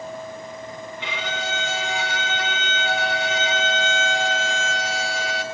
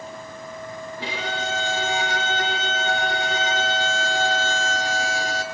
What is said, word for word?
(no speech)